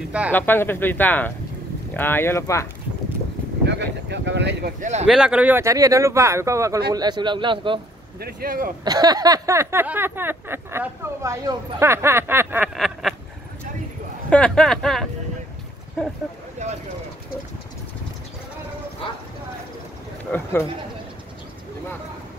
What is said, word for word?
delapan sampai sepuluh juta. Ah, ya lupa. Bela kalau dia cari jangan lupa. Kau kalau ulang-ulang kau. Dari sini kau. Satu bayu Pak. Cari juga.